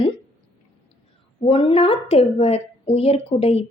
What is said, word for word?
ஒண்ணாத் தெவ்வர் உயர்குடை